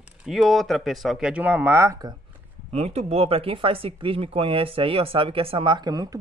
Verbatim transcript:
E outra, pessoal, que é de uma marca muito boa. Para quem faz ciclismo e conhece aí, ó, sabe que essa marca é muito